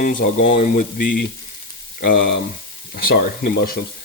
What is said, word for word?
I'll go in with the, um, sorry, the mushrooms.